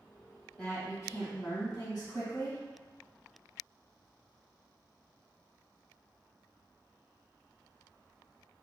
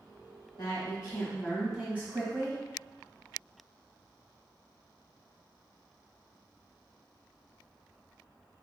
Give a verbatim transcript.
that you can't learn things quickly.